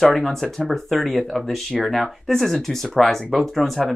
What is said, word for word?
starting on September thirtieth of this year. Now, this isn't too surprising. Both drones haven't